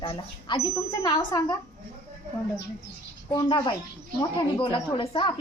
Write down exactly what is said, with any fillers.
चला आजी तुमचं नाव सांगा. कोंडाबाई. मोठ्याने बोला थोडंसं.